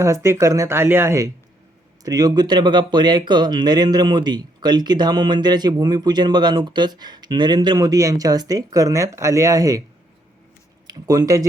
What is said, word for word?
हस्ते करण्यात आले आहे? तर योग्य उत्तर बघा पर्याय क नरेंद्र मोदी. कल्की धाम मंदिराचे भूमिपूजन बघा नुकतंच नरेंद्र मोदी यांच्या हस्ते करण्यात आले आहे. कोणत्या